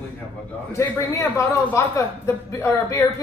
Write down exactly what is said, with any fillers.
Jay, bring me a bottle of vodka, the or a beer.